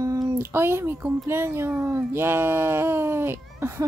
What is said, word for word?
Hoy es mi cumpleaños. ¡Yay!